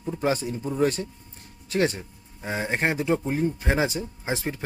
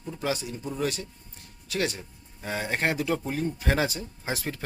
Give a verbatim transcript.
Output plus input রয়েছে, ঠিক আছে। এখানে দুটো কুলিং ফ্যান আছে, হাই স্পিড